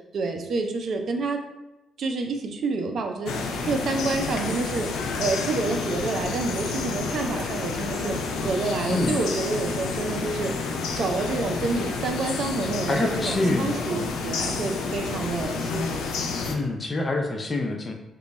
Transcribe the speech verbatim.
对，所以就是跟他就是一起去旅游吧，我觉得这三观上真的是，呃，特别地合得来，在很多事情的看法上也真的是合得来。所以我觉得有时候真的就是找到这种跟你三观相同的人，还是很这种相幸运。处起来会非常地舒服。嗯，其实还是很幸运的境